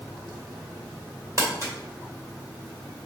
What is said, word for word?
(no speech)